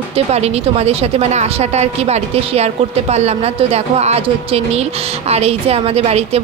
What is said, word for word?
করতে পারিনি তোমাদের সাথে, মানে আশাটা আর কি বাড়িতে শেয়ার করতে পারলাম না। তো দেখো আজ হচ্ছে নীল, আর এই যে আমাদের বাড়িতে